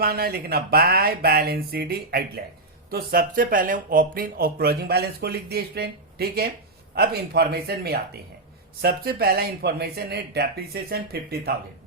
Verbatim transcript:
पाना है लिखना बाय बैलेंस शीट आउटलाइन। तो सबसे पहले ओपनिंग और क्लोजिंग बैलेंस को लिख दिए स्टूडेंट, ठीक है। अब इंफॉर्मेशन में आते हैं। सबसे पहला इंफॉर्मेशन है डेप्रिसिएशन फिफ्टी थाउजेंड।